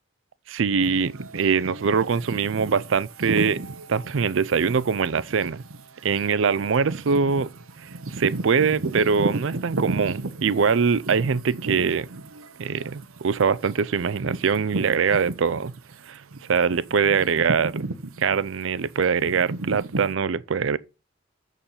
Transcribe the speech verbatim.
Sí, eh, nosotros lo consumimos bastante, tanto en el desayuno como en la cena. En el almuerzo se puede, pero no es tan común. Igual hay gente que eh, usa bastante su imaginación y le agrega de todo. O sea, le puede agregar carne, le puede agregar plátano, le puede agregar...